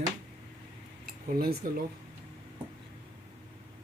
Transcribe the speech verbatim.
online का lock